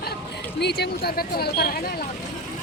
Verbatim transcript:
नीचे उतर कर तो हल्का रहना